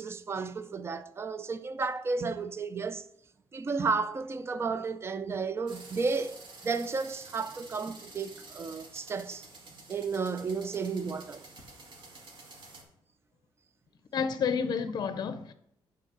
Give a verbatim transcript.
responsible for that. Uh, so in that case, I would say yes. People have to think about it, and uh, you know they themselves have to come to take uh, steps in uh, you know saving water. That's very well brought up.